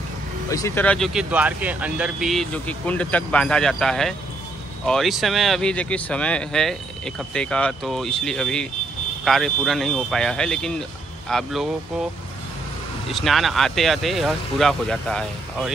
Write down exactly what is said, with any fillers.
इसी तरह जो कि द्वार के अंदर भी जो कि कुंड तक बांधा जाता है। और इस समय अभी देखिए समय है एक हफ्ते का, तो इसलिए अभी कार्य पूरा नहीं हो पाया है, लेकिन आप लोगों को स्नान आते आते यह पूरा हो जाता है। और